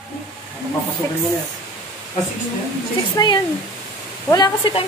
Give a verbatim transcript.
Papasukin mo na yan. Ah, six na yan? Six na yan. Wala kasi tayong